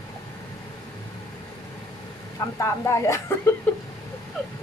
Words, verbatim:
ทำตามได้เลย